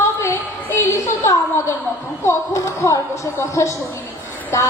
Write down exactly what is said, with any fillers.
তবে এই লিখো তো আমাদের মতো কখনো খরগোশের কথা শুনিনি। তা